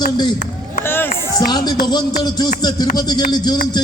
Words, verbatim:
సార్ని భగవంతుడు చూస్తే తిరుపతికి వెళ్ళి జీవనం